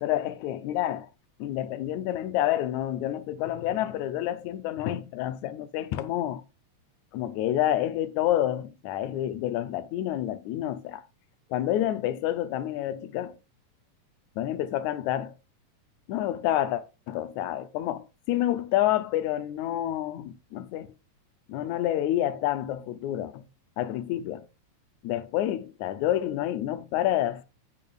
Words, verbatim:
Pero es que, mira, independientemente, a ver, no, yo no soy colombiana, pero yo la siento nuestra, o sea, no sé, es como, como que ella es de todo, o sea, es de, de los latinos, el latino, o sea, cuando ella empezó, yo también era chica, cuando ella empezó a cantar, no me gustaba tanto, o sea, como, sí me gustaba, pero no, no sé, no, no le veía tanto futuro al principio. Después estalló y no hay, no para